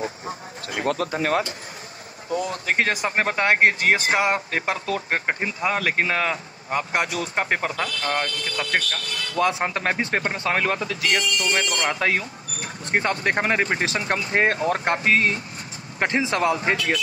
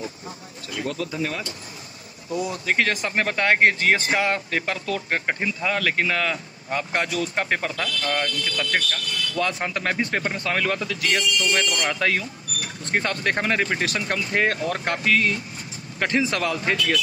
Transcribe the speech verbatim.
Okay, चलिए बहुत बहुत धन्यवाद। तो देखिए, जैसे आपने बताया कि जीएस का पेपर तो कठिन था, लेकिन आपका जो उसका पेपर था इनके सब्जेक्ट का वो आसान था। मैं भी इस पेपर में शामिल हुआ था, तो जीएस तो मैं तो पढ़ाता ही हूँ। उसके हिसाब से देखा मैंने, रिपीटेशन कम थे और काफ़ी कठिन सवाल थे जीएस